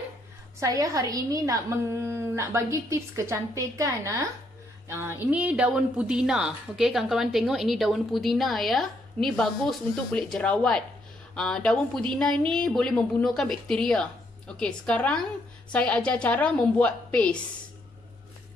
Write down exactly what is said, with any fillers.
Saya hari ini nak meng, nak bagi tips kecantikan. Ah. Uh, ini daun pudina. Okey, kawan-kawan tengok, ini daun pudina ya. Ini bagus untuk kulit jerawat. Uh, daun pudina ini boleh membunuhkan bakteria. Okey, sekarang saya ajar cara membuat paste.